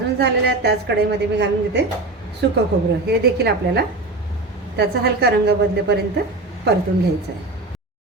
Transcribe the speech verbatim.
झालेल्या त्याच कढईमध्ये मी घालून देते सुकं खोबरं. हे देखील आपल्याला त्याचा हलका रंग बदलेपर्यंत परतून घ्यायचं आहे.